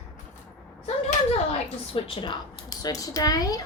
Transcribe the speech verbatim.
Sometimes I like to switch it up. So today